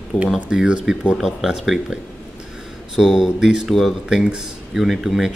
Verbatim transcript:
to one of the U S B port of Raspberry Pi. So these two are the things you need to make